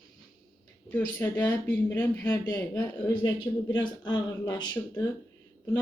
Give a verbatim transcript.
görsə də bilmirəm hər dəqiqə. Özü də ki bu biraz ağırlaşıbdı. Buna